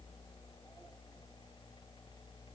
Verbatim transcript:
(no speech)